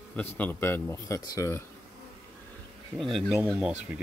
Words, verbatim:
That's not a bad moth, that's uh, one of the normal moths we get.